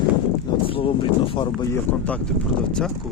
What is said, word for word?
От, словом, рідна фарба є контакти продавця.